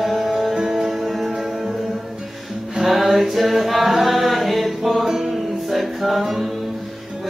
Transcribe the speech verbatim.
หากจะหาเหตุผลสักคำ